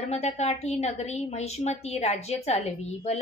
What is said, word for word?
नर्मदा काठी नगरी महिष्मती राज्य चालवी.